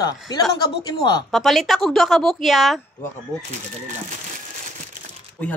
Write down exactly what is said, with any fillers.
Pila man ka buki mo ha? Papalita kog duha ka buki ah. Duha ka buki, kadali lang.